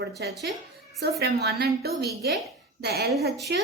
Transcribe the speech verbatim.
churches. So from one and two we get the L H